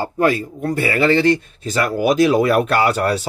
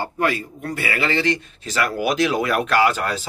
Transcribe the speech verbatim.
喂咁平嘅你嗰啲，其實我啲老友價就係